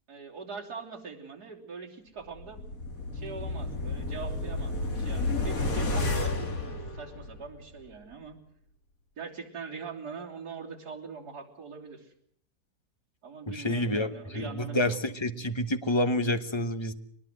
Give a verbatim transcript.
E, o dersi almasaydım hani böyle hiç kafamda şey olamazdı. Böyle cevaplayamazdım bir şey. Yani benim saçma sapan bir şey yani ama gerçekten Rihanna'nın onu orada çaldırmama hakkı olabilir. Ama Bu şey bilmiyorum gibi ya. yani. Bu Rihanna'nın bir derste ChatGPT kullanmayacaksınız biz